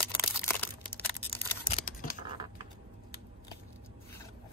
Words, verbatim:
(no speech)